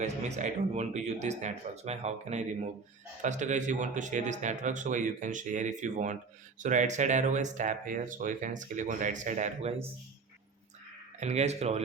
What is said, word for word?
guys, means I don't want to use this network, so how can I remove? First guys, you want to share this network, so you can share if you want. So right side arrow guys, tap here, so you can click on right side arrow guys, and guys scroll